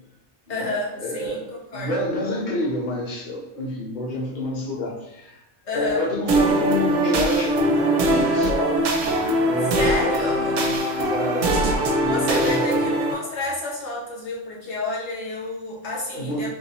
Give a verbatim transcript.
Aham, sim, concordo. Me- Mesmo é incrível, mas, enfim, o Pearl Jam foi tomando esse lugar. É, eu Aham. tenho um som no Slash do Pearl Jam Sério? só. É, Você vai ter que me mostrar essas fotos, viu? Porque olha, eu, eu assim, vou,